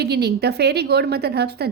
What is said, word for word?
beginning, the fairy godmother helps the